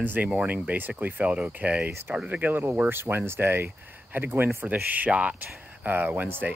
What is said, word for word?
Wednesday morning basically felt okay. Started to get a little worse Wednesday. Had to go in for this shot uh, Wednesday